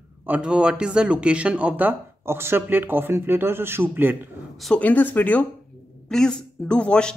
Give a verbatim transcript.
or what is the location of the oyster plate, coffin plate or shoe plate. So in this video, please do watch